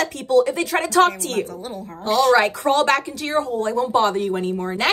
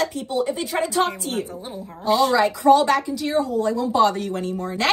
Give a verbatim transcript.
at people if they try to talk okay, well, to you. That's a little harsh. All right, crawl back into your hole. I won't bother you anymore. Next.